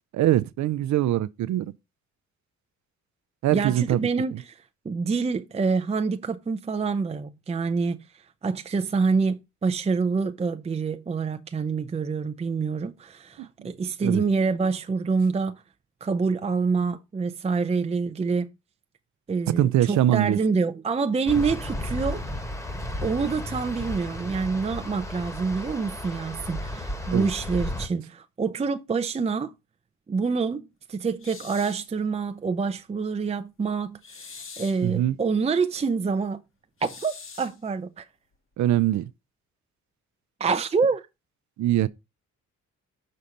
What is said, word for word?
Evet, ben güzel olarak görüyorum. Ya Herkesin çünkü tabii ki benim de. dil e, handikapım falan da yok. Yani açıkçası hani başarılı da biri olarak kendimi görüyorum, bilmiyorum. E, istediğim Evet. yere başvurduğumda kabul alma vesaireyle ilgili e, Sıkıntı çok yaşamam derdim diyorsun. de yok. Ama beni ne tutuyor onu da tam bilmiyorum. Yani ne yapmak lazım biliyor musun Yasin? Bu Evet. işler için. Oturup başına bunun işte tek tek araştırmak, o başvuruları yapmak, Hı e, hı. onlar için zaman... Ah pardon. Önemli. İyi.